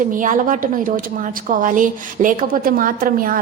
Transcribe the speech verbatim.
మీ అలవాటును ఈరోజు మార్చుకోవాలి. లేకపోతే మాత్రం మీ